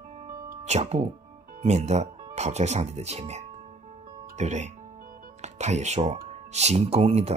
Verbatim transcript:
脚步免得跑在上帝的前面，对不对？他也说，行公义的